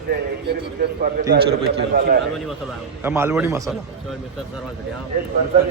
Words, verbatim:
तीनशे रुपये किलो मालवणी मसाला. मालवणी मसाला